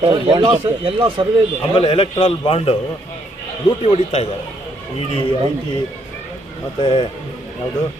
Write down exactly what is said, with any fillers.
ಎಲ್ಲ ಸರ್ವೆ ಆಮೇಲೆ electoral bond ಲೂಟಿ ಹೊಡಿತಾ ಇದ್ದಾರೆ ಇ ಡಿ ಐ ಟಿ ಮತ್ತು ಯಾವುದು